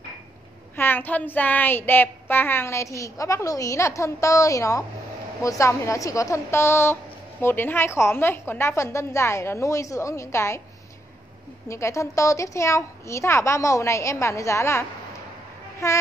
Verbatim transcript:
Hàng thân dài, đẹp. Và hàng này thì các bác lưu ý là thân tơ thì nó một dòng thì nó chỉ có thân tơ một đến hai khóm thôi. Còn đa phần thân dài là nuôi dưỡng những cái Những cái thân tơ tiếp theo. Ý thảo ba màu này em bán với giá là